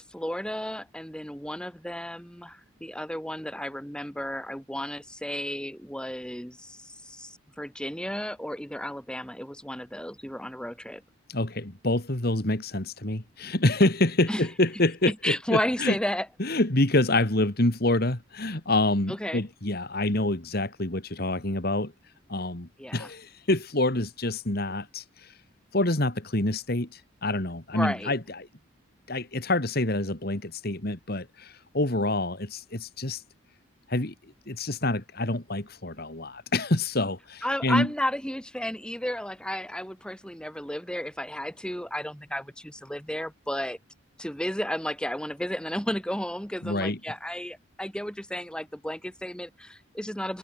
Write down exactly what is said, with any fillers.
Florida, and then one of them, the other one that I remember, I want to say was Virginia or either Alabama. It was one of those. We were on a road trip. Okay, both of those make sense to me. Why do you say that? Because I've lived in Florida. Um, Okay. it, yeah, I know exactly what you're talking about. Um, Yeah. Florida's just not Florida's not the cleanest state. I don't know. I mean, I, Right. I, I it's hard to say that as a blanket statement, but overall, it's it's just have you, it's just not a I don't like Florida a lot. So, I'm and I'm not a huge fan either. Like I, I would personally never live there if I had to. I don't think I would choose to live there, but to visit, I'm like, yeah, I want to visit and then I want to go home because I'm like, right. yeah, I I get what you're saying. Like the blanket statement, it's just not a